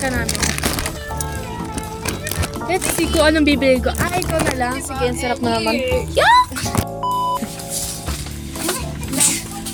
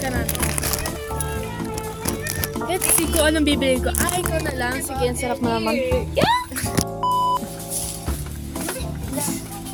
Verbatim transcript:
ka namin. Let's see kung anong bibili ko. Ay, ito na lang. Sige, ang sarap na naman. Yuck!